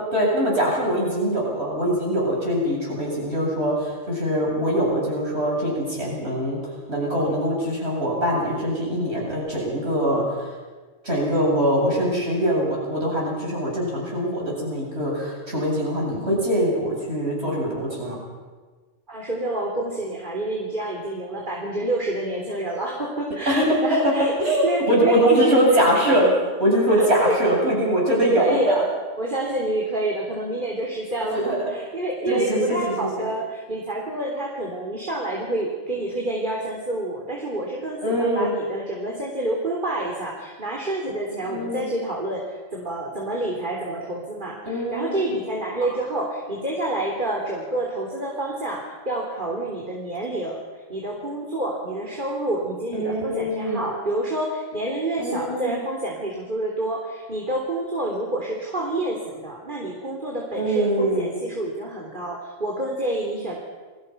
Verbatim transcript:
对，那么假设我已经有了，我已经有了这笔储备金，就是说，就是我有了，就是说这笔钱能能够能够支撑我半年甚至一年的整一个整一个我我甚至失业了，我我都还能支撑我正常生活的这么一个储备金的话，你会建议我去做什么投资吗？啊，首先我要恭喜你哈，因为你这样已经赢了百分之六十的年轻人了。我我都是说假设，我就说假设，不一定我真的有。可以的，我相信你可以的，可能明年就实现了。因为因为不太好的理财顾问，他可能一上来就会给你推荐一二三四五，但是我是更喜欢把你的整个现金流规划一下，拿剩下的钱我们再去讨论怎么怎么理财，怎么投资嘛。然后这一笔钱拿下来之后，你接下来的整个投资的方向要考虑你的年龄、你的工作、你的收入以及你的风险偏好。比如说年龄越小，自然风险可以承受越多。你的工作如果是创业型的，那你工作的本身风险系数已经很高，我更建议你选